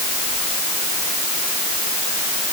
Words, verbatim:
(no speech)